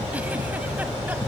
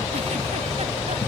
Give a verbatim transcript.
(no speech)